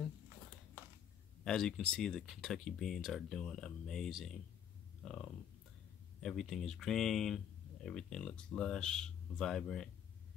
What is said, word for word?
As you can see, the Kentucky beans are doing amazing. Um, everything is green, everything looks lush, vibrant.